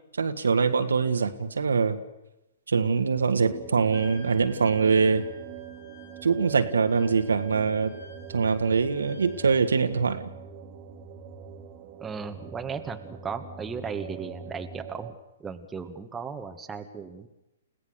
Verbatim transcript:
Chắc là chiều nay bọn tôi rảnh, chắc là chuẩn dọn dẹp phòng, à nhận phòng rồi, chú cũng rảnh là làm gì cả mà thằng nào thằng đấy ít chơi ở trên điện thoại. Ờ, quán net hả? Có, ở dưới đây thì, thì đầy chỗ, gần trường cũng có và xa trường.